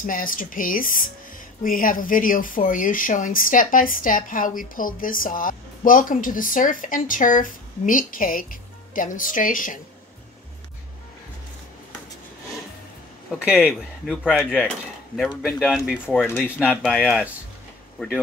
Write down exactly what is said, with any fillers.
masterpiece. We have a video for you showing step by step how we pulled this off. Welcome to the Surf and Turf meat cake demonstration. Okay, new project. Never been done before, at least not by us. We're doing